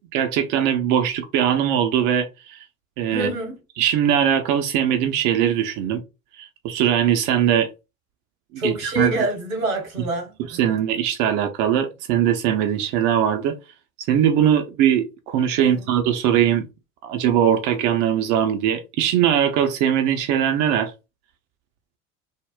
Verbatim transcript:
gerçekten de bir boşluk bir anım oldu ve Hı e, hı. işimle alakalı sevmediğim şeyleri düşündüm. O sıra hani sen de Çok şey geçenlerde geldi değil mi aklına? konuştuk seninle işle alakalı. Senin de sevmediğin şeyler vardı. Seninle bunu bir konuşayım, Evet. sana da sorayım. Acaba ortak yanlarımız var mı diye. İşinle alakalı sevmediğin şeyler neler?